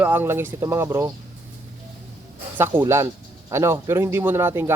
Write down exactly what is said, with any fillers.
Ang langis nito mga bro sa coolant. Ano, pero hindi muna natin